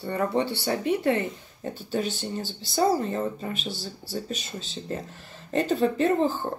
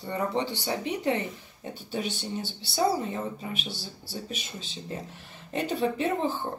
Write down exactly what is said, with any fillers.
работа с обидой, я тут даже себе не записала, но я вот прямо сейчас запишу себе. Это, во-первых,